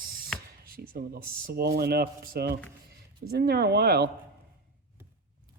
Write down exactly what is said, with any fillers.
She's a little swollen up, so it was in there a while.